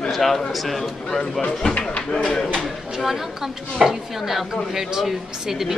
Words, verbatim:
The job, like I said, for everybody. Juwan, how comfortable do you feel now compared to, say, the beginning?